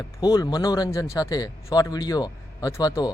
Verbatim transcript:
ફૂલ મનોરંજન સાથે short video અથવા તો